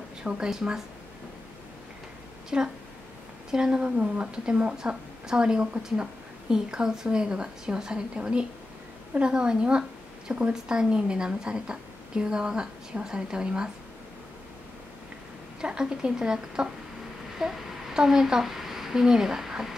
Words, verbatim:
紹介します。こちらこちらの部分はとてもさ触り心地のいいカウスウェードが使用されており、裏側には植物タンニンでなめされた牛革が使用されております。こちら開けていただくと透明とビニールが貼って